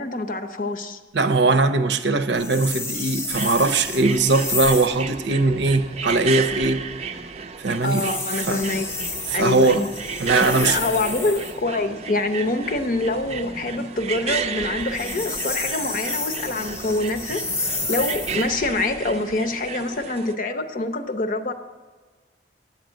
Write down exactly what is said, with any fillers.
انت ما تعرفهاش. لا، ما هو انا عندي مشكله في الالبان وفي الدقيق، فما اعرفش ايه بالظبط بقى هو حاطط ايه من ايه على ايه في ايه، فاهماني؟ اه انا ف... فاهمك. ايوه فهو ايوه. لا انا مش. لا هو عموما كويس يعني، ممكن لو حابب تجرب من عنده حاجة اختار حاجة معينة واسأل عن مكوناتها. لو ماشية معاك او ما فيهاش حاجة مثلا تتعبك فممكن تجربها.